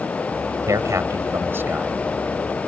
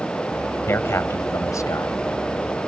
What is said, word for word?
Air Captain from the sky.